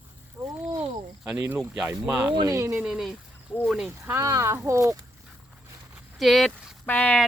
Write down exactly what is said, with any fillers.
โอ้อันนี้ลูกใหญ่มากเลยนี่นี่นี่นี่โอ้นี่ห้าหกเจ็ดแปด